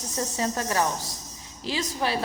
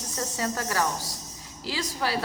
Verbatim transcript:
sessenta graus. Isso vai dar